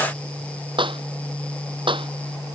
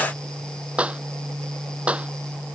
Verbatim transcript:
(no speech)